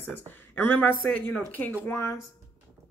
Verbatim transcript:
And remember I said, you know, the King of Wands?